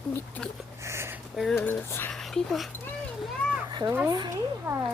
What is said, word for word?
People. I see her.